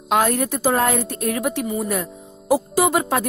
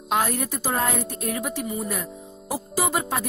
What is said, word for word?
ആയിരത്തി തൊള്ളായിരത്തി എഴുപത്തി മൂന്ന് ഒക്ടോബർ പതിനാറ്